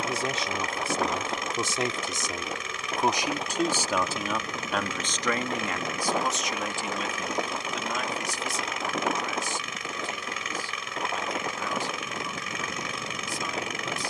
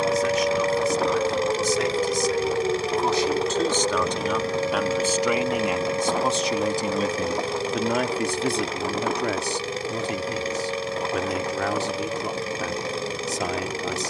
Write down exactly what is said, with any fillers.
possession of this knife for safety's sake, for she too starting up and restraining and expostulating with him, the knife is visible in her dress, not in his, when they drowsily drop back, side by side.